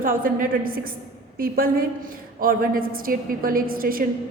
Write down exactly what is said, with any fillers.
thousand twenty six people हैं और one hundred sixty eight people एक स्टेशन